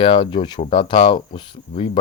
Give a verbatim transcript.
जो छोटा था उस भी